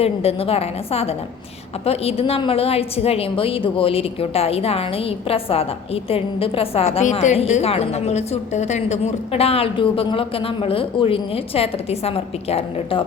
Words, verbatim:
ഉണ്ടെന്ന് പറയുന്ന സാധനം. അപ്പോൾ ഇത് നമ്മൾ അഴിച്ചു കഴിയുമ്പോൾ ഇതുപോലെ ഇരിക്കും കേട്ടോ. ഇതാണ് ഈ പ്രസാദം, ഈ തെണ്ട് പ്രസാദം. ഈ തെണ്ട് നമ്മൾ ചുട്ട് തെണ്ട് മുറിയുടെ ആൾ രൂപങ്ങളൊക്കെ നമ്മൾ ഒഴിഞ്ഞ് ക്ഷേത്രത്തിൽ സമർപ്പിക്കാറുണ്ട് കേട്ടോ.